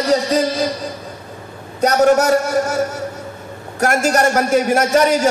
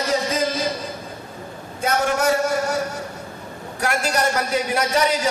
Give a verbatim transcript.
त्याबरोबर क्रांतिकारक बनते दिनाचार्य